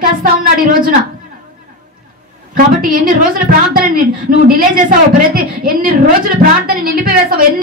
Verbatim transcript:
చేస్తా ఉన్నాడు ఈ రోజున. కాబట్టి ఎన్ని రోజులు ప్రార్థన నువ్వు డిలే చేసావో, ప్రతి ఎన్ని రోజులు ప్రార్థన నిలిపివేసావు, ఎన్ని